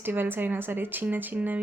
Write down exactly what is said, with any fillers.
festivals అయినా సరే చిన్న చిన్నవి